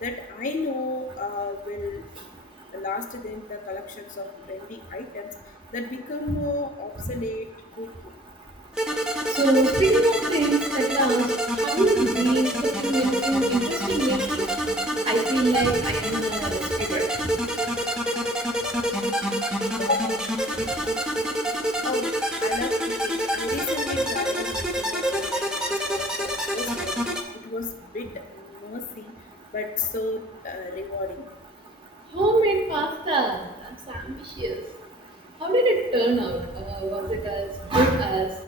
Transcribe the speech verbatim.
that I know uh, will last in the collections of trendy items that become uh, obsolete quickly. So, speaking of trends that last, how is the social media still interesting yet? I feel like I am uh, triggered. Oh, I love cooking. I recently tried making my own pasta last week. It was bit messy but so uh, rewarding. Homemade pasta. That's ambitious. How did it turn out? Uh, was it as good as